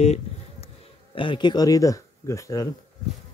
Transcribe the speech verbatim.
Erkek arıyı da gösterelim.